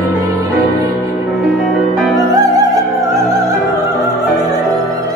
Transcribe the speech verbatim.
(no speech)